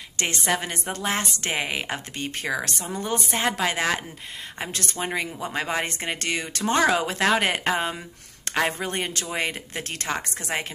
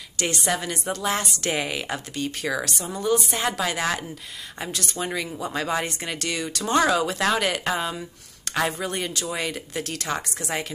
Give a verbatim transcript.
Day seven is the last day of the Be Pure. So I'm a little sad by that, and I'm just wondering what my body's going to do tomorrow without it. Um, I've really enjoyed the detox because I can